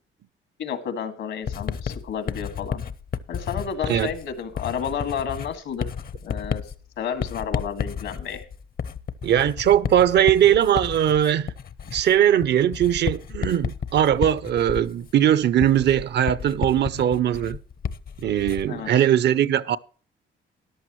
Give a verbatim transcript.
Bir noktadan sonra insan sıkılabiliyor falan. Hani sana da danışayım Evet. dedim. Arabalarla aran nasıldır? Ee, sever misin arabalarla ilgilenmeyi? Yani çok fazla iyi değil ama e, severim diyelim. Çünkü şey araba e, biliyorsun günümüzde hayatın olmazsa olmazı. E, hele Evet. özellikle